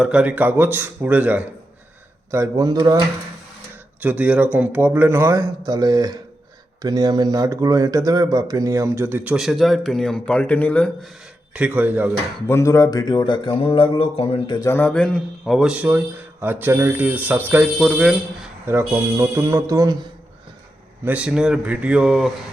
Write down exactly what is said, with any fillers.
সরকারি কাগজ পুড়ে যায়। তাই বন্ধুরা, যদি এরকম প্রবলেম হয় তাহলে পেনিয়ামের নাটগুলো এঁটে দেবে, বা পেনিয়াম যদি চষে যায় পেনিয়াম পাল্টে নিলে ঠিক হয়ে যাবে। বন্ধুরা, ভিডিওটা কেমন লাগলো কমেন্টে জানাবেন অবশ্যই, আর চ্যানেলটি সাবস্ক্রাইব করবেন এরকম নতুন নতুন মেশিনের ভিডিও